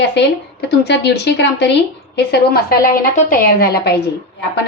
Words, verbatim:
असेल तर तुमचा दीडशे ग्राम तरी हे सर्व मसाला आहे ना तो तयार झाला पाहिजे. आपण